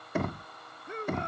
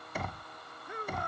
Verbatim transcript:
(no speech)